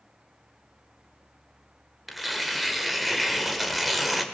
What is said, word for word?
(no speech)